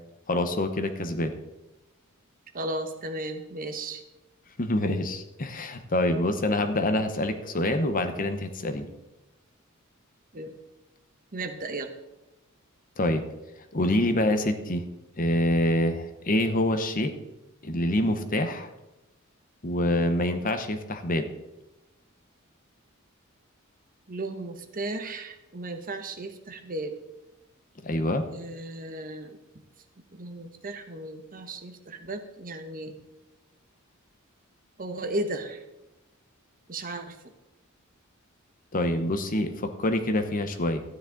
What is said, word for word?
خلاص هو كده كسبان. خلاص تمام ماشي. ماشي. طيب بص، انا هبدأ انا هسألك سؤال وبعد كده انت هتسأليني. نبدأ يلا. طيب قولي لي بقى يا ستي، آه، ايه هو الشيء اللي ليه مفتاح وما ينفعش يفتح باب؟ له مفتاح وما ينفعش يفتح باب. ايوه. آه، له مفتاح وما ينفعش يفتح باب، يعني هو ايه ده؟ مش عارفة. طيب بصي فكري كده فيها شوية.